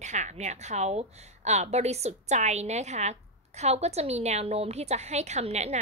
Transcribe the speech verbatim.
ถามเนี่ยเขาบริสุทธิ์ใจนะคะเขาก็จะมีแนวโน้มที่จะให้คำแนะน